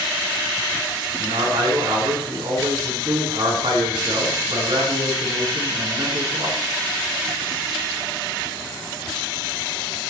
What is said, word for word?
In our idle hours, we always improve our higher selves by ratiocination and mental thought.